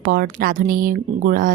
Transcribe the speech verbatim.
পর রাঁধুনি গুঁড়া